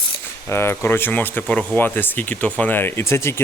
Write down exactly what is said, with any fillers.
Коротше, можете порахувати, скільки то фанери. І це тільки